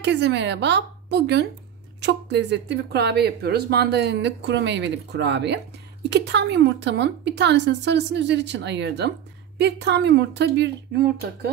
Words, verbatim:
Herkese merhaba. Bugün çok lezzetli bir kurabiye yapıyoruz. Mandalinli kuru meyveli bir kurabiye. İki tam yumurtamın bir tanesinin sarısını üzeri için ayırdım. Bir tam yumurta, bir yumurta akı,